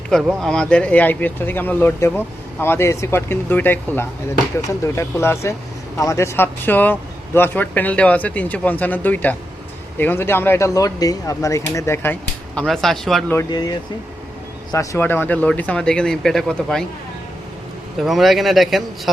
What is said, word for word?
করব আমাদের এই আইপিএসটা থেকে আমরা লোড দেব। আমাদের এসি কট কিন্তু দুইটাই খোলা, এটা দেখতে পাচ্ছেন দুইটা খোলা আছে। আমাদের সাতশো দশ ওয়াট প্যানেল দেওয়া আছে তিনশো পঞ্চান্ন দুইটা। এখন যদি আমরা এটা লোড দিই, আপনার এখানে দেখাই, আমরা চারশো ওয়াট লোড দিয়ে দিয়েছি, চারশো ওয়াট আমাদের লোড দিচ্ছি। আমরা দেখেন ইম্প্যাক্টটা কত পাই। তবে আমরা এখানে দেখেন